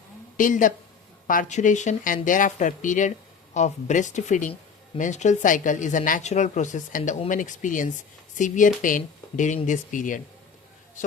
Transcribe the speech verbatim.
till the parturition and thereafter period of breastfeeding. Menstrual cycle is a natural process and the women experience severe pain during this period.